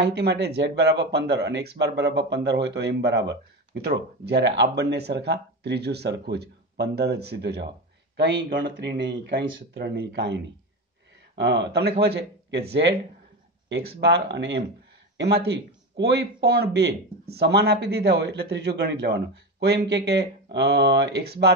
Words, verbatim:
માહિતી માટે z બરાબર પંદર અને x બાર બરાબર પંદર હોય તો m બરાબર મિત્રો જ્યારે આ બંને સરખા ત્રીજું સરખું જ પંદર જ સીધો જવાબ કઈ ગણતરી નહીં કઈ સૂત્ર નહીં કાંઈ નહીં તમને ખબર છે કે z x બાર અને m એમાંથી કોઈ પણ બે સમાન આપી દીધા હોય એટલે ત્રીજું ગણિત લેવાનું કોઈ એમ કે x બાર